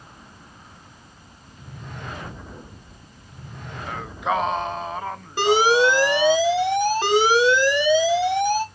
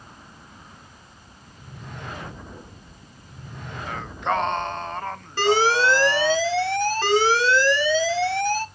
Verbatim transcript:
Oh God, on